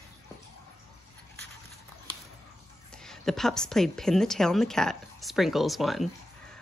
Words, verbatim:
The pups played pin the tail on the cat. Sprinkles won.